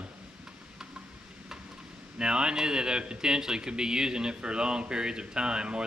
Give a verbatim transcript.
Now I knew that I potentially could be using it for long periods of time, more